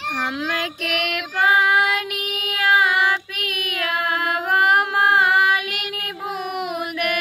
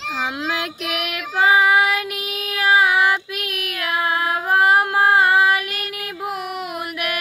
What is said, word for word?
हमके पानिया पियावा मालिनी बूंद